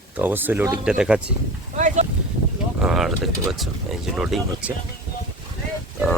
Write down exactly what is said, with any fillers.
তো অবশ্যই লোডিংটা দেখাচ্ছি। আর দেখতে পাচ্ছ এই যে লোডিং হচ্ছে,